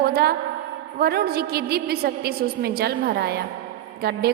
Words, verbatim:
खोदा, वरुण जी की दिव्य शक्ति से उसमें जल भराया। गड्ढे